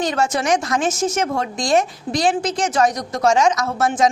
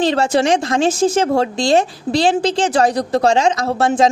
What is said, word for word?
নির্বাচনে ধানের শীষে ভোট দিয়ে বিএনপিকে জয়যুক্ত করার আহ্বান জানান।